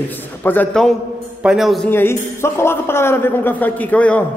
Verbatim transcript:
Rapaziada, então, painelzinho aí. Só coloca pra galera ver como vai ficar aqui, que aí, ó.